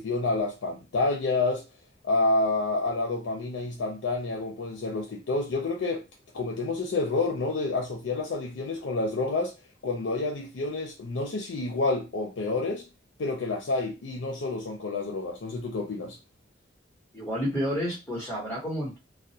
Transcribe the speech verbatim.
a las pantallas, a, a la dopamina instantánea, como pueden ser los TikToks. Yo creo que cometemos ese error, ¿no?, de asociar las adicciones con las drogas, cuando hay adicciones, no sé si igual o peores, pero que las hay, y no solo son con las drogas. No sé tú qué opinas. Igual y peores, pues habrá como